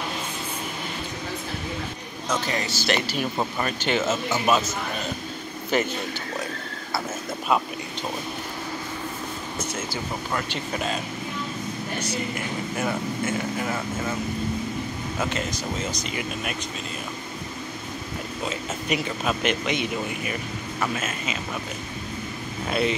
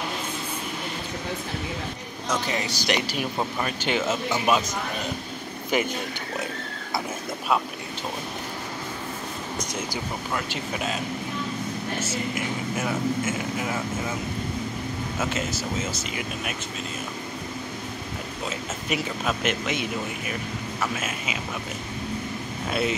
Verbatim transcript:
Okay, stay tuned for part two of unboxing the fidget toy. I mean, the popping toy. Stay tuned for part two for that. And, and, and, and, and I'm, okay, so we'll see you in the next video. Wait, a finger puppet? What are you doing here? I'm a hand puppet. Hey.